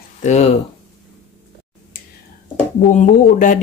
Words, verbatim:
Tuh. Bumbu udah